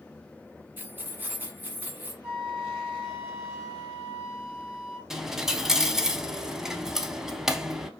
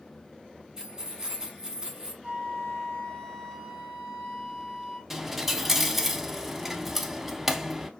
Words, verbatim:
(no speech)